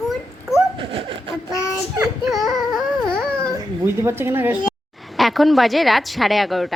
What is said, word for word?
বুঝতে পারছে কিনা। এখন বাজে রাত সাড়ে এগারোটা।